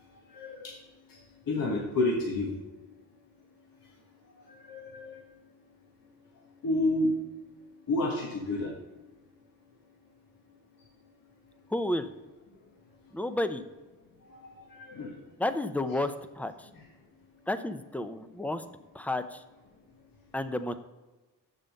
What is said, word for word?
If I may put it to you, who who asked you to do that? Who will? Nobody. That is the worst part. That is the worst part and the most